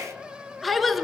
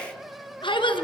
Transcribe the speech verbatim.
I was